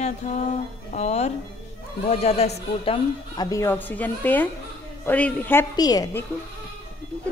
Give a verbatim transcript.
था और बहुत ज़्यादा स्पूटम अभी ऑक्सीजन पे है और हैप्पी है। देखो